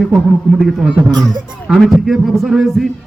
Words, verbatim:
কখনো কুমুদিকে চালাতে পারে। আমি ঠিকই প্রফেসর হয়েছি,